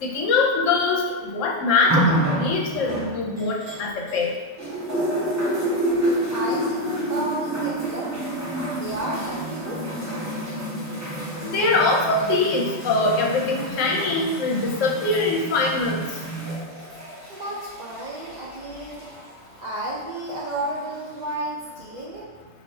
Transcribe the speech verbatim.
Speaking of ghosts, what magical creature would you want as a pet? I always consider they are helpful. They are also thieves. Uh, everything shiny will disappear in five minutes. That's fine, at least I'll be allowed to while stealing it.